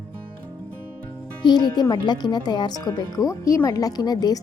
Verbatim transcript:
ಈ ರೀತಿ ಮಡ್ಲಕ್ಕಿನ ತಯಾರಿಸ್ಕೋಬೇಕು. ಈ ಮಡ್ಲಕ್ಕಿನ ದೇವಸ್ಥಾನ